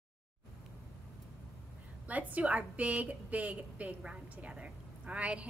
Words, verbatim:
Let's do our big, big, big rhyme together. All right,